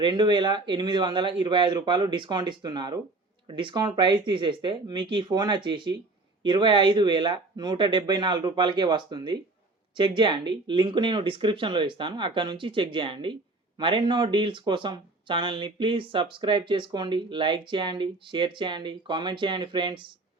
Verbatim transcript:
రెండు వేల ఎనిమిది వందల ఇరవై ఐదు రూపాయలు డిస్కౌంట్ ఇస్తున్నారు. డిస్కౌంట్ ప్రైస్ తీసేస్తే మీకు ఈ ఫోన్ వచ్చేసి ఇరవై ఐదు వేల నూట డెబ్బై నాలుగు రూపాయలకే వస్తుంది. చెక్ చేయండి, లింక్ నేను డిస్క్రిప్షన్లో ఇస్తాను, అక్కడ నుంచి చెక్ చేయండి. మరెన్నో డీల్స్ కోసం ఛానల్ని ప్లీజ్ సబ్స్క్రైబ్ చేసుకోండి, లైక్ చేయండి, షేర్ చేయండి, కామెంట్ చేయండి ఫ్రెండ్స్.